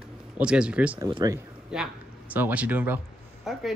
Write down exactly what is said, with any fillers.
What's guys, Chris? I'm with Ray. Yeah. So what you doing, bro? Okay.